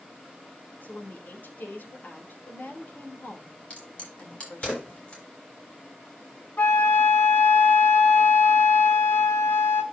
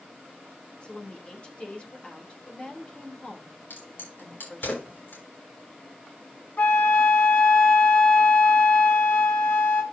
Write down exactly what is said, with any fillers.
So when the eight days were out, the man came home, and the first one said,